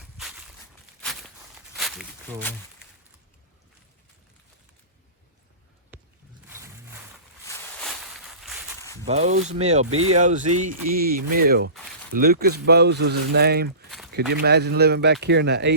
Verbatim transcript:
Tylko Boze Mill, B O Z E Mill. Lucas Boze was his name. Could you imagine living back here in the eighties?